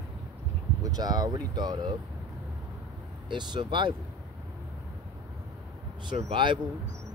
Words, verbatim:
which I already thought of, is survival. Survival